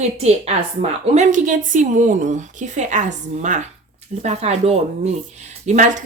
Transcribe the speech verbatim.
traiter asthma. Ou même qui gen ti moun qui fait asthma, li pa ka dormi, li mal